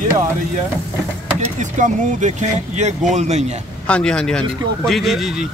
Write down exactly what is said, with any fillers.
ये आ रही है कि इसका मुंह देखें, ये गोल नहीं है। हाँ जी हाँ जी हाँ जी जी जी जी जी